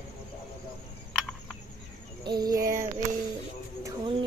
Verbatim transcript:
Yeah, we